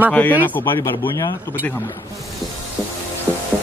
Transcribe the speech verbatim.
Πάει ένα κομπάρι μπαρμπούνια, το πετύχαμε.